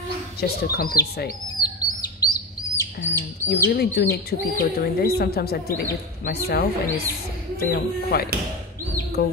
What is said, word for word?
just to compensate. And you really do need two people doing this. Sometimes I did it myself and it's, they don't quite